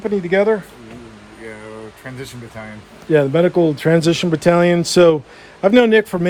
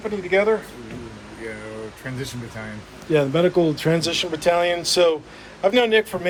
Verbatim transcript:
company together? Yeah, transition battalion. Yeah, the medical transition battalion. So I've known Nick for many